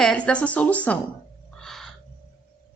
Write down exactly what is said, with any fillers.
critérios dessa solução.